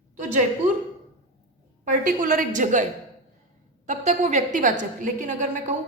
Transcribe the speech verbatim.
तो जयपुर पर्टिकुलर एक जगह है, तब तक वो व्यक्तिवाचक। लेकिन अगर मैं कहूँ